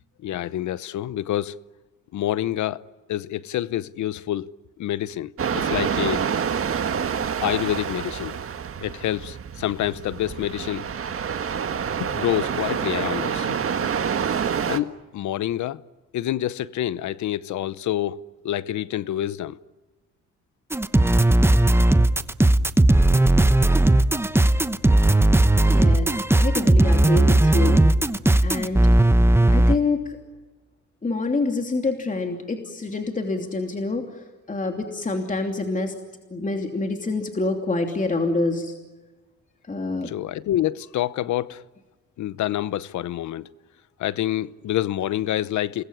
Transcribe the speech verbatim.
Yeah, I think that's true because moringa is itself is useful medicine. It's like a Ayurvedic medicine. It helps. Sometimes the best medicine grows quietly around us. And moringa isn't just a trend. I think it's also like a return to wisdom. Yes, I totally agree with you. And I think morning isn't a trend, it's written to the wisdoms, you know, uh, which sometimes the best med- medicines grow quietly around us. Uh, So I think let's talk about the numbers for a moment. I think because moringa is like a